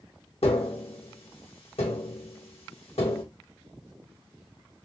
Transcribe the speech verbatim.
(no speech)